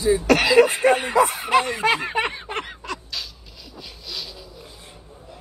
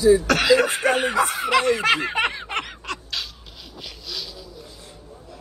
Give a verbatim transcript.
Gente, tem que ficar ali de frente.